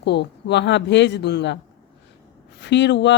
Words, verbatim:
को वहाँ भेज दूंगा। फिर वह